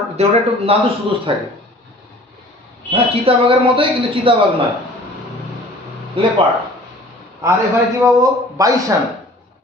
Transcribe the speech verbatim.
দেহটা একটু নাদু সুদোষ থাকে, হ্যাঁ চিতাবাঘের মতোই কিন্তু চিতাবাঘ নয়, লেপার্ড। আর এখানে কি পাবো? বাইসান।